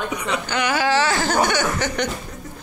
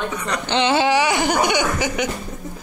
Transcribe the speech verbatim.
Uh-huh.